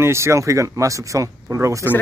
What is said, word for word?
नि सिगां फैगोन मासुक सं फन्द्र' आगष्टनि